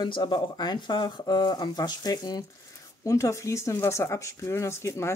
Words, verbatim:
könnt es aber auch einfach äh, am Waschbecken unter fließendem Wasser abspülen. Das geht meistens